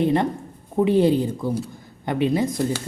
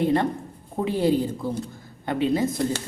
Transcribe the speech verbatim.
இனம் குடியேறி இருக்கும் அப்படின்னு சொல்லி